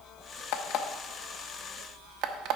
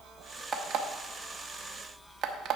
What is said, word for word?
(no speech)